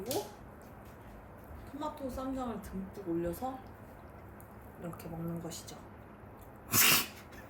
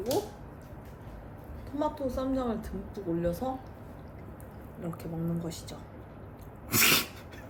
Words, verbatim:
그리고 토마토 쌈장을 듬뿍 올려서 이렇게 먹는 것이죠.